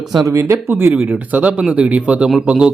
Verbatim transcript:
റിവ്യൂവിന്റെ പുതിയൊരു വീഡിയോ. സദാ ഇന്നത്തെ വീഡിയോ നമ്മൾ പങ്കുവെക്കും.